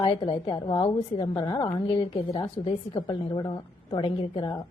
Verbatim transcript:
ஆயிரத்தி தொள்ளாயிரத்தி அறுபது வ உ சிதம்பரனார் ஆங்கிலேயருக்கு எதிராக சுதேசி கப்பல் நிறுவனம் தொடங்கியிருக்கிறார்.